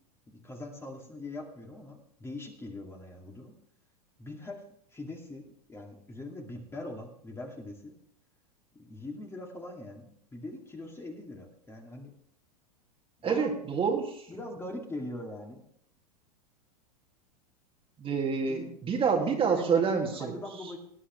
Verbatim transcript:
kazanç sağlasın diye yapmıyorum ama değişik geliyor bana yani bu durum. Biber fidesi, yani üzerinde biber olan biber fidesi yirmi lira falan yani. Biberin kilosu elli lira. Yani hani Evet, doğru. biraz garip geliyor yani. Ee, bir daha bir daha söyler misin? Saygıdan dolayı